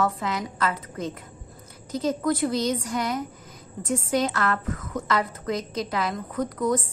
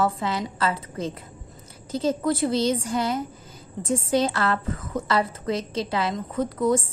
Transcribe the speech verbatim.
Of an earthquake. ठीक है, कुछ वेज हैं जिससे आप अर्थक्वेक के टाइम खुद को